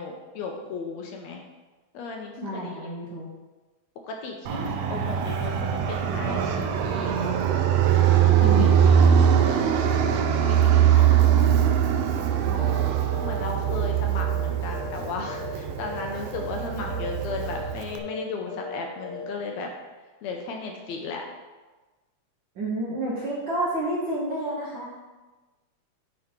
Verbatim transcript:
หยกคูใช่ไหมเออนี่เพิ่งเคยได้ยินปกติโอโมมิโกะเป็นอุโมชิเหมือนเราเคยสมัครเหมือนกันแต่ว่าตอนนั้นรู้สึกว่าสมัครเยอะเกินแบบไม่ไม่ได้ดูสักแอปหนึ่งก็เลยแบบเหลือแค่ Netflix แหละอืม Netflix ก็ซีรีส์จีนได้เยอะนะคะ